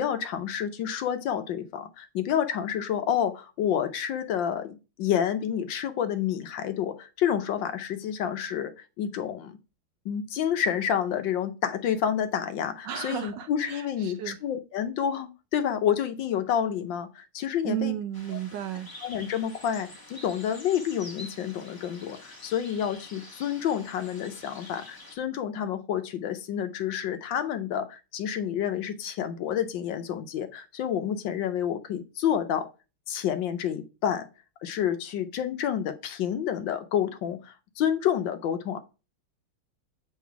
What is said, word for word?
不要尝试去说教对方，你不要尝试说哦，我吃的盐比你吃过的米还多，这种说法实际上是一种嗯精神上的这种打对方的打压。所以不是因为你吃是，的盐多，对吧？我就一定有道理吗？其实也未必。嗯，明白，发展这么快，你懂得未必有年轻人懂得更多，所以要去尊重他们的想法，尊重他们获取的新的知识，他们的即使你认为是浅薄的经验总结。所以我目前认为我可以做到前面这一半，是去真正的平等的沟通，尊重的沟通，